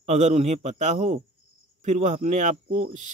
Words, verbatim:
अगर उन्हें पता हो, फिर वह अपने आप को